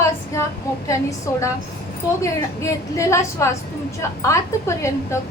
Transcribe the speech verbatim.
श्वास घ्या मोठ्याने सोडा. तो घे घेतलेला श्वास तुमच्या आतपर्यंत